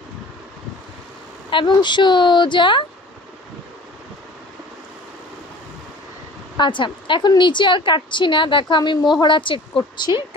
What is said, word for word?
এবং সোজা। আচ্ছা, এখন নিচে আর কাটছি না, দেখো আমি মোহরা চেক করছি।